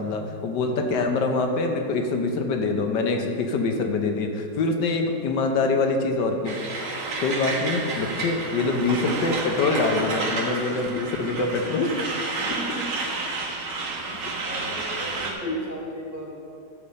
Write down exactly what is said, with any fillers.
बंदा, वो बोलता कैमरा वहाँ पे, मेरे को एक सौ बीस रुपये दे दो, मैंने एक सौ बीस रुपये दे दिए। फिर उसने एक ईमानदारी वाली चीज़ और की, कोई बात नहीं बच्चे, ये तो बीस रुपये पेट्रोल डाल रहा है, मैंने बोला बीस रुपये का पेट्रोल